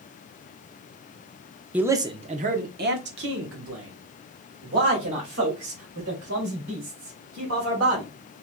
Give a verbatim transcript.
He listened and heard an ant king complain, "Why cannot folks, with their clumsy beasts, keep off our body?